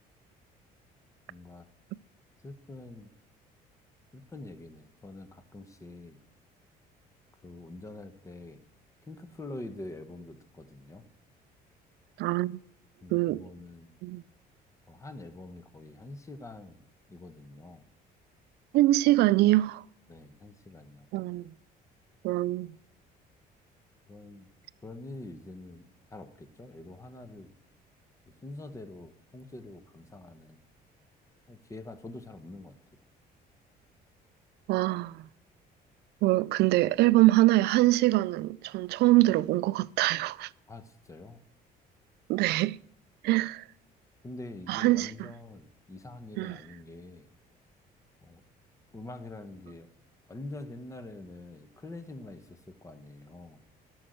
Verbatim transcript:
뭔가 슬픈, 슬픈 얘기네. 저는 가끔씩 그 운전할 때 핑크 플로이드 앨범도 듣거든요. 아, 근데 그, 그거는 음, 어, 한 앨범이 거의 한 시간이거든요. 한 시간이요? 네, 한 시간이요. 음, 음, 그런, 그런 일이 이제는 잘 없겠죠? 앨범 하나를 순서대로, 통째로 감상하는 기회가 저도 잘 없는 것 같아요. 와, 어, 근데 앨범 하나에 한 시간은 전 처음 들어본 것 같아요. 아, 진짜요? 네. 근데 아, 이게 한 시간. 완전 이상한 일은 음, 아닌 게, 어, 음악이라는 게 완전 옛날에는 클래식만 있었을 거 아니에요.